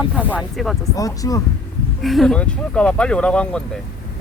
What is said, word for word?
타고 안 찍어줬어. 어, 추워. 너희 추울까봐 빨리 오라고 한 건데.